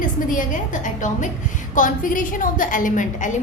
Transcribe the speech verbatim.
इसमें दिया गया है the atomic configuration of the element